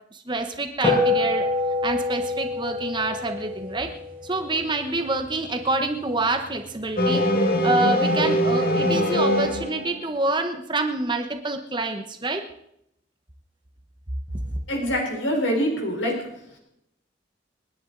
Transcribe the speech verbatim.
specific time period and specific working hours, everything, right? So we might be working according to our flexibility. Uh, we can uh, it is the opportunity to earn from multiple clients, right? Exactly, you're very true. Like